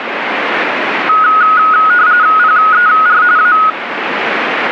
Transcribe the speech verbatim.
(no speech)